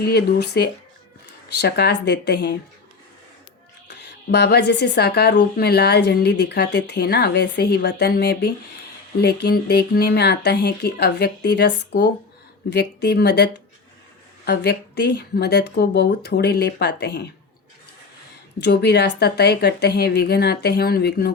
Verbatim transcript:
लिए दूर से शकास देते हैं। बाबा जैसे साकार रूप में लाल झंडी दिखाते थे ना, वैसे ही वतन में भी। लेकिन देखने में आता है कि अव्यक्ति रस को व्यक्ति मदद अव्यक्ति मदद को बहुत थोड़े ले पाते हैं। जो भी रास्ता तय करते हैं विघ्न आते हैं, उन विघ्नों